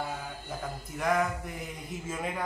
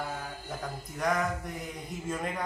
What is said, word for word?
La cantidad de gibioneras